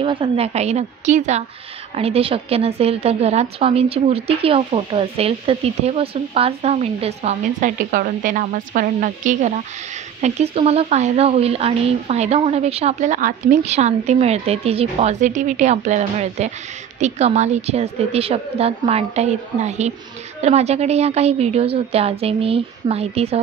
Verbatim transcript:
किंवा संध्याकाळी नक्की जा आणि ते शक्य नसेल तर घरात स्वामींची मूर्ती किंवा फोटो असेल तर तिथे बसून पाच दहा मिनटे स्वामींसाठी काढून ते नामस्मरण नक्की करा. नक्कीच तुम्हाला फायदा होईल आणि फायदा होण्यापेक्षा आपल्याला आत्मिक शांती मिळते. ती जी पॉझिटिव्हिटी आपल्याला मिळते ती कमालीची असते, ती शब्दात मांडता येत नाही. तर माझ्याकडे ह्या काही व्हिडिओज होत्या जे मी माहितीसह